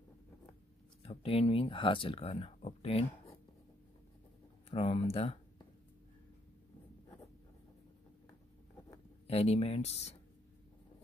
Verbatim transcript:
obtain means हासिल करना, obtain from the elements